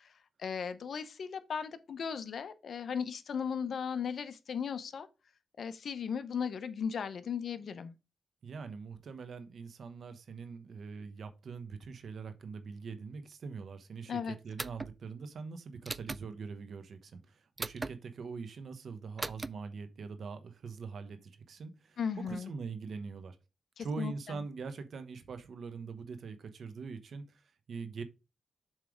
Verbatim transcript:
Eee, dolayısıyla ben de bu gözle, eee, hani, iş tanımında neler isteniyorsa, eee, C V'mi buna göre güncelledim diyebilirim. Yani, muhtemelen insanlar senin, eee, yaptığın bütün şeyler hakkında bilgi edinmek istemiyorlar. Senin Evet. şirketlerine aldıklarında sen nasıl bir katalizör görevi göreceksin? O şirketteki o işi nasıl daha az maliyetli ya da daha hızlı halledeceksin? Hı O hı. kısımla ilgileniyorlar. Çoğu Kesinlikle. insan gerçekten iş başvurularında bu detayı kaçırdığı için, iii, ge